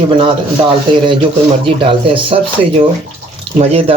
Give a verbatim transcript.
बना डालते रहे, जो कोई मर्जी डालते हैं। सबसे जो मज़ेदार